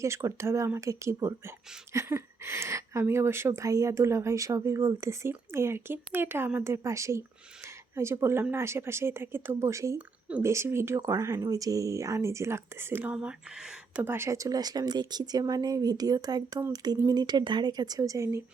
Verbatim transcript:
জিজ্ঞেস করতে হবে আমাকে কি বলবে। আমি অবশ্য ভাইয়া দুলাভাই সবই বলতেছি, এই আর কি। এটা আমাদের পাশেই, ওই যে বললাম না আশেপাশেই থাকি, তো বসেই বেশি ভিডিও করা হয়নি, ওই যে আনইজি লাগতেছিল আমার। তো বাসায় চলে আসলাম, দেখি যে মানে ভিডিও তো একদম তিন মিনিটের ধারে কাছেও যায়নি।